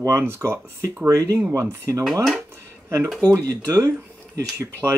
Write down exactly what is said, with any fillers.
One's got thick reading, one thinner one, and all you do is you place